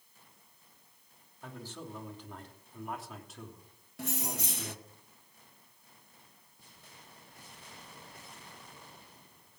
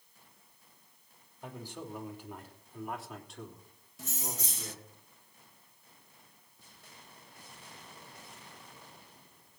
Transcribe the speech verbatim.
I've been so lonely tonight, and last night too. All this year.